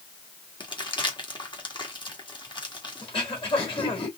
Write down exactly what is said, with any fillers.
(no speech)